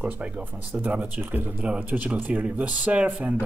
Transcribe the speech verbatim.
course by Goffman's the dramaturgical, the dramaturgical theory of the serf, and